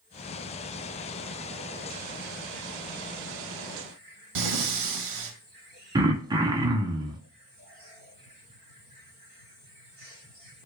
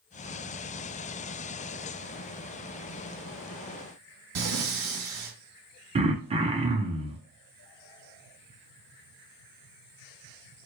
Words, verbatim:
(no speech)